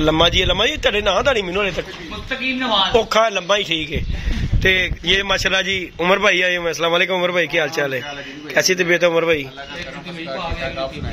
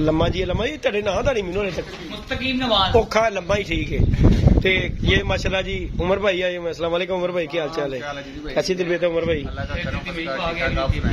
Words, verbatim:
लम्मा जी लम्मा जी तेरे ना दा नहीं मैनू हले तक औखा लम्मा ही ठीक है। ते ये माशाल्लाह जी उमर भाई आए। अस्सलाम वालेकुम उमर भाई, क्या हाल चाल है? कैसी तबीयत है उमर भाई?